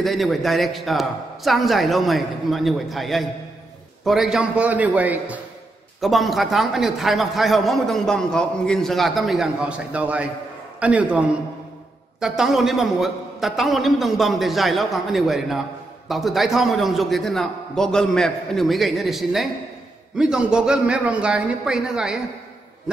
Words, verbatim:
đây như vậy direct sang giải lâu mày mà như vậy thải ấy for example như vậy có bầm khát thắng anh như thải mặc thải hậu mà tông bầm họ nghìn sạc tâm mình gan họ sạch đâu hay anh như tông ta tăng luôn ní mà một ta tăng luôn ní mà tông bầm để giải lâu càng anh như vậy nè tạo từ đại thao mà tông dục thì thế nào Google Map anh như mấy cái này để xin đấy mấy tông Google Map làm cái này bay nó cái